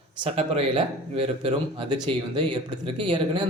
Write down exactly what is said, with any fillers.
சட்டப்பேரவையில் வேறு பெரும் அதிர்ச்சியை வந்து ஏற்படுத்தியிருக்கு. ஏற்கனவே